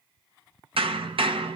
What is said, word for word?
(no speech)